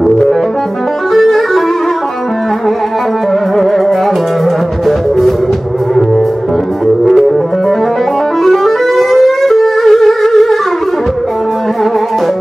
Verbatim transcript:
(no speech)